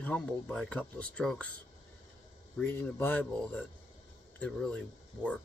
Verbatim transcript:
humbled by a couple of strokes reading the Bible that it really worked.